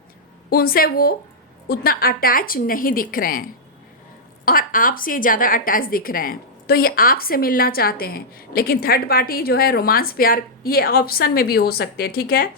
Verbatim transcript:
उनसे वो उतना अटैच नहीं दिख रहे हैं और आपसे ज़्यादा अटैच दिख रहे हैं, तो ये आपसे मिलना चाहते हैं। लेकिन थर्ड पार्टी जो है रोमांस प्यार ये ऑप्शन में भी हो सकते हैं, ठीक है।